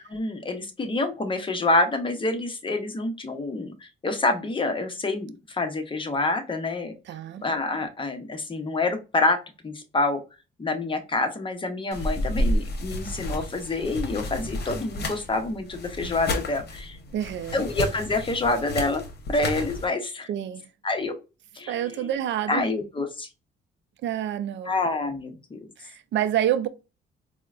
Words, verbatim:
Hum, eles queriam comer feijoada, mas eles eles não tinham eu sabia eu sei fazer feijoada, né, Tá. a a a assim, não era o prato principal da minha casa, mas a minha mãe também me ensinou a fazer e eu fazia e todo mundo gostava muito da feijoada dela. Aham. Eu ia fazer a feijoada dela para eles, mas Sim. saiu Saiu tudo errado. saiu doce. Ah, não. Ah, meu Deus. Mas aí o bo